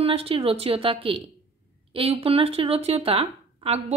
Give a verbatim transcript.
উপন্যাসটির রচয়িতা কে? এই উপন্যাসটির রচয়িতা আকবর